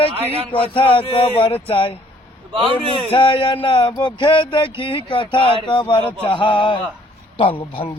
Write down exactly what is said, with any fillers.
দেখি কথা কবার চাই মিঠাই না মুখে দেখি কথা কবার চাই টং ভাঙ্গ